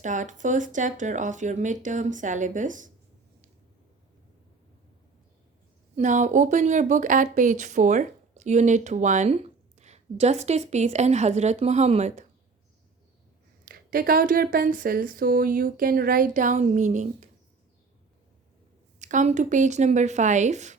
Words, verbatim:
start first chapter of your midterm syllabus. Now open your book at page four, Unit one, Justice, Peace and Hazrat Muhammad. Take out your pencil so you can write down meaning. Come to page number five.